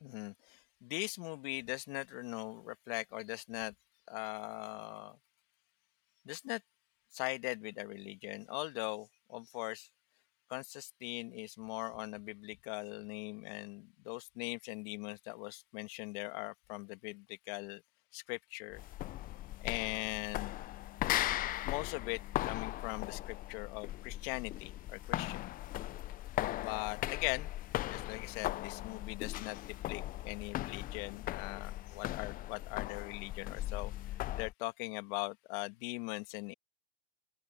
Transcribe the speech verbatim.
Mhm. This movie does not, you know, reflect or does not uh, does not sided with a religion. Although, of course, Constantine is more on a biblical name, and those names and demons that was mentioned there are from the biblical scripture, and most of it coming from the scripture of Christianity or Christian. But again, just like I said, this movie does not depict any religion. Uh, what are what are the religion or so? They're talking about uh, demons and